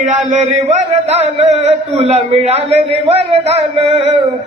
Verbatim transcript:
मिळालं रे वरदान, तुला मिळालं रे वरदान.